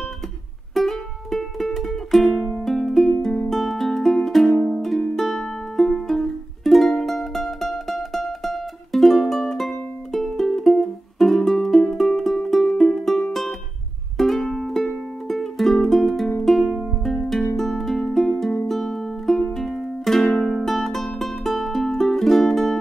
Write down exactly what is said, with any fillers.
(no speech)